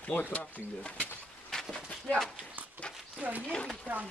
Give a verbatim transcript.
Mooi krachting dit. Ja. Zo, hier kan.